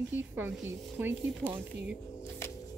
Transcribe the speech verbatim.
Funky, funky, twinky, plunky.